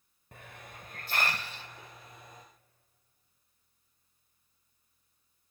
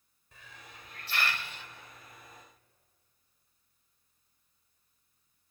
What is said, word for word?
(no speech)